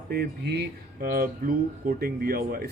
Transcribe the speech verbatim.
पे भी blue coating दिया हुआ है।